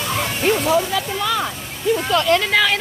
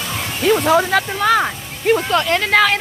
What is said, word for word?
He was holding up the line. He was going in and out. In